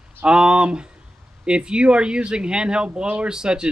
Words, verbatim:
Um, if you are using handheld blowers such as